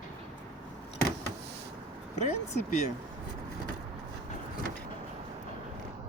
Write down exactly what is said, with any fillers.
В принципі,